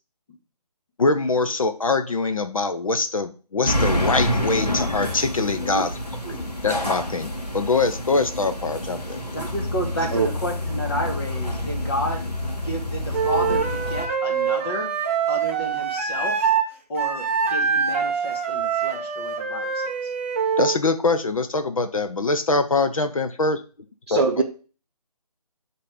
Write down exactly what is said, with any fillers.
we're more so arguing about what's the what's the right way to articulate God's glory. That's my opinion. But go ahead, go ahead, Star Power, jump in. That just goes back to the question that I raised. Can God give, did the Father beget another other than himself, or did he manifest in the flesh the way the Bible says? That's a good question. Let's talk about that. But let's Star Power jump in first. So,